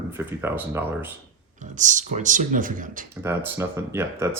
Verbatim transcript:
fifty thousand dollars. That's quite significant. That's nothing. Yeah, that's